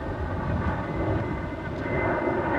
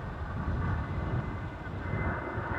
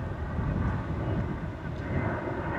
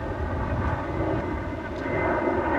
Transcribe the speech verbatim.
(no speech)